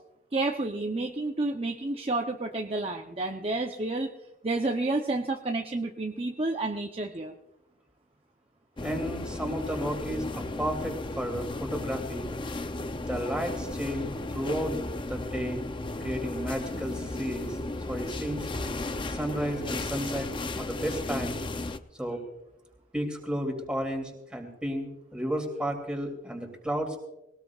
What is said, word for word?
carefully, making to making sure to protect the land. And there's real there's a real sense of connection between people and nature here. And some of the work is a perfect for photography. The lights change throughout the day, creating magical series. For instance, sunrise and sunset are the best times. So peaks glow with orange and pink, rivers sparkle, and the clouds